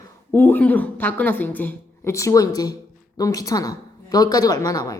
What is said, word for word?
오 힘들어. 다 끝났어 이제. 지워 이제. 너무 귀찮아. 네. 여기까지가 얼마 나와요?